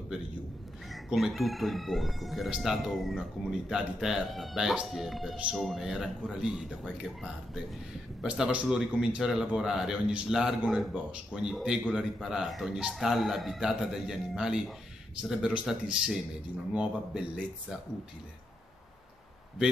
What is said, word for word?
per You, come tutto il borgo, che era stato una comunità di terra, bestie, persone, era ancora lì da qualche parte. Bastava solo ricominciare a lavorare, ogni slargo nel bosco, ogni tegola riparata, ogni stalla abitata dagli animali sarebbero stati il seme di una nuova bellezza utile.